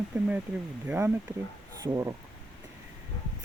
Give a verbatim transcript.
сантиметрів, в діаметрі сорок.